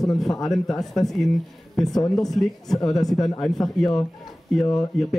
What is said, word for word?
sondern vor allem das, was ihnen besonders liegt, dass sie dann einfach ihr, ihr, ihr